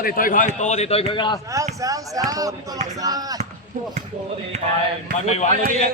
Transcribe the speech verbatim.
我哋對佢，到我哋對佢㗎啦。上上上，多落晒。我哋誒唔係未玩嗰啲嘅。